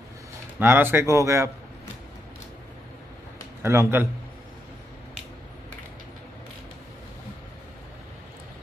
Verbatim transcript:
नाराज कैसे हो गए आप? Hello uncle.